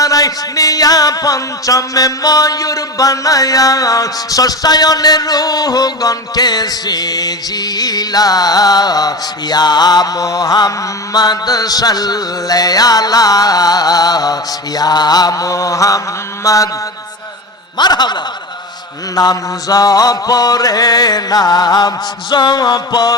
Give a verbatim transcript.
নিয়া পঞ্চমে ময়ূর বানায়া ষষ্ঠায়নে রূহগণকে সিজিলা ইয়া মুহাম্মদ সাল্লাল্লাহু আলাইহি ইয়া মুহাম্মদ মারহাবা নাম জপরে নাম জপ